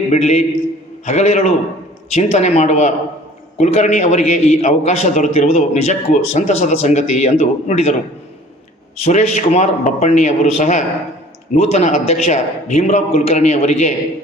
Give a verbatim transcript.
ಬಿಡಲಿ, ಹಗಲಿರಳು ಚಿಂತನೆ ಮಾಡುವ ಕುಲಕರ್ಣಿ ಅವರಿಗೆ ಈ ಅವಕಾಶ ದೊರೆತಿರುವುದು ನಿಜಕ್ಕೂ ಸಂತಸದ ಸಂಗತಿ ಎಂದು ನುಡಿದರು. ಸುರೇಶ್ ಕುಮಾರ್ ಬಪ್ಪಣ್ಣಿ ಅವರು ಸಹ ನೂತನ ಅಧ್ಯಕ್ಷ ಭೀಮರಾವ್ ಕುಲಕರ್ಣಿ ಅವರಿಗೆ